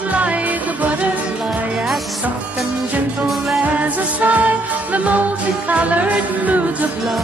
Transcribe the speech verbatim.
Like a butterfly, as soft and gentle as a sigh, the multicolored moods of love.